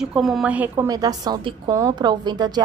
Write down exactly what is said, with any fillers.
como uma recomendação de compra ou venda de